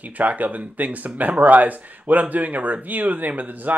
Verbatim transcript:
keep track of and things to memorize when I'm doing a review, the name of the design